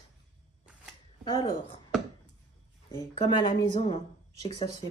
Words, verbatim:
Alors, et comme à la maison, hein, je sais que ça se fait